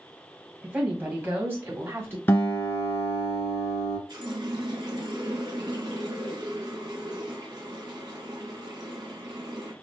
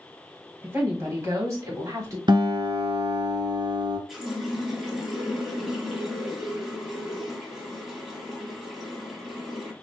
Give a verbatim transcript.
If anybody goes, it will have to...